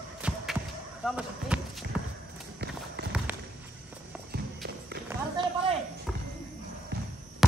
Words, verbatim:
Tama sa plate. Para sa'yo pare.